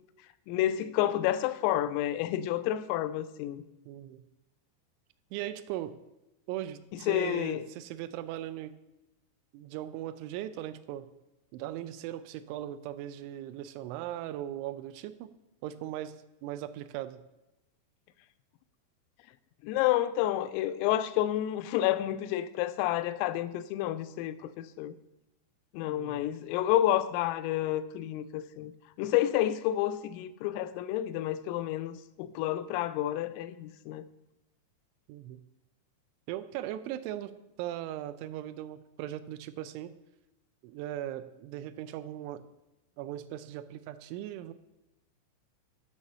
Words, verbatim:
nesse campo dessa forma, é de outra forma, assim. Uhum. E aí, tipo, hoje E você você, você se vê trabalhando de algum outro jeito, além, tipo, além de ser um psicólogo, talvez de lecionar ou algo do tipo? Ou, tipo, mais, mais aplicado? não, então, eu, eu acho que eu não levo muito jeito para essa área acadêmica, assim, não, de ser professor. Não, Uhum. mas eu, eu gosto da área clínica, assim. Não sei se é isso que eu vou seguir pro resto da minha vida, mas pelo menos o plano para agora é isso, né? Uhum. Eu quero, eu pretendo estar tá, tá envolvido em um projeto do tipo assim, é, de repente alguma, alguma espécie de aplicativo